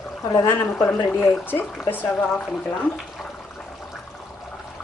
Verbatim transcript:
அவ்வளோதான், நம்ம குழம்பு ரெடி ஆயிடுச்சு. இப்போ ஸ்டவ் ஆஃப் பண்ணிக்கலாம்.